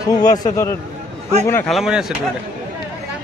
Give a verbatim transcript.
খুব আছে তোর খুব না খালামানি আছে তো এটা